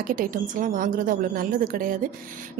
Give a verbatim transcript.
Packet ஐட்டம்ஸ்லாம் வாங்குறது அவ்வளோ நல்லது கிடையாது.